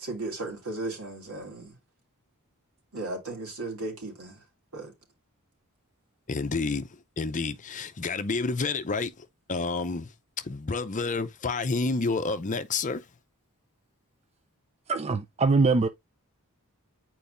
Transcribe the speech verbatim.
to get certain positions, and yeah, I think it's just gatekeeping. But indeed, indeed, you got to be able to vet it, right? Um, Brother Fahim, you're up next, sir. I remember